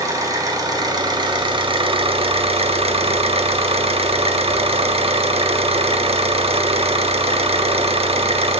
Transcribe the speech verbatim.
(no speech)